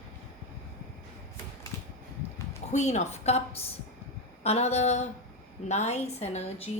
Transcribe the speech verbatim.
Queen of Cups, another nice energy.